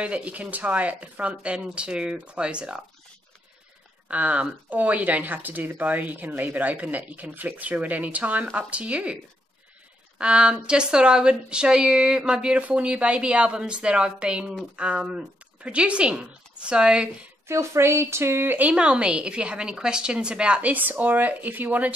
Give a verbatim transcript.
that you can tie at the front then to close it up. Um, or you don't have to do the bow, you can leave it open that you can flick through at any time, up to you. Um, just thought I would show you my beautiful new baby albums that I've been um, producing. So feel free to email me if you have any questions about this, or if you want to